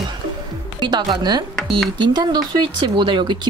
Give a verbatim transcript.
여기다가는 이 닌텐도 스위치 모델 여기 뒤